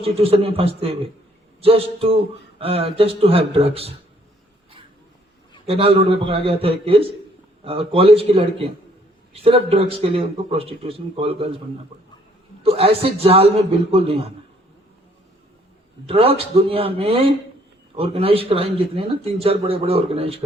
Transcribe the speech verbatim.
প্রস্টিটিউশনে ফাঁসতে হবে just to uh, just to have drugs. Canal road में पकड़ा गया था एक केस, कॉलेज की लड़कियां सिर्फ ड्रग्स के लिए उनको प्रोस्टिट्यूशन कॉल गर्ल्स बनना पड़ा। तो ऐसे जाल में बिल्कुल नहीं आना। ड्रग्स दुनिया में ऑर्गेनाइज क्राइम जितने ना, तीन चार बड़े बड़े ऑर्गेनाइज